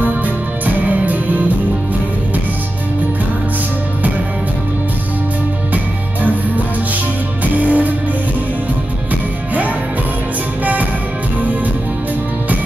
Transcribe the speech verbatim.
(no speech)